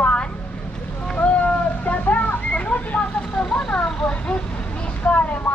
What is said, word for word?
De-abia în ultima săptămână am văzut mișcare mai